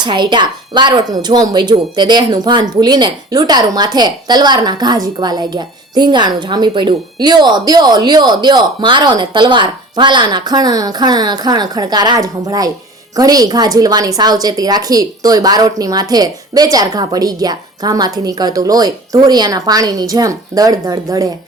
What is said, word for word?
છાયટા વારોટનું જોમ વજ્યું તે દેહનું ભાન ભૂલીને લૂંટારું માથે તલવારના ઘા ઝીકવા લાગ્યા. ધીંગાણું જામી પડ્યું. લ્યો દ્યો લ્યો દ્યો મારો ને તલવાર. ભાલાના ખણ ખણ ખણ ખણકારા જ સંભળાય. ઘણી ઘા ઝીલવાની સાવચેતી રાખી તોય બારોટની માથે બે ચાર ઘા પડી ગયા. ઘામાંથી નીકળતું લોહી ધોરિયાના પાણીની જેમ દળ દળ દળે.